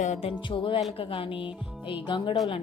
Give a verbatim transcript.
దాని చెవు వెలక కానీ ఈ గంగడోలు